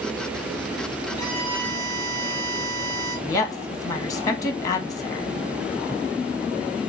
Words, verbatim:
Yes, it's my respected adversary.